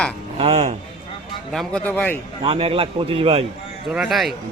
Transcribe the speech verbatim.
হ্যাঁ, দাম কত ভাই? দাম এক লাখ পঁচিশ ভাই জোড়াটাই।